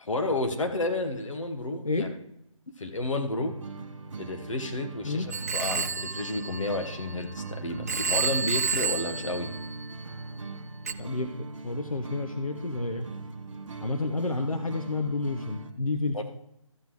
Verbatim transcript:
حوار وسمعت تقريبا ان الام واحد برو ايه يعني في الام واحد برو الريفريش ريت والشاشه مم. بتبقى اعلى، الريفريش بيكون مية وعشرين هرتز تقريبا. الحوار ده بيفرق ولا مش قوي؟ لا بيفرق. هو بص، هو اتنين وعشرين هرتز هي عامة ابل عندها حاجة اسمها برو موشن دي في الف...